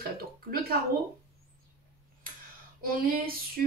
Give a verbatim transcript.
Donc le carreau, on est sur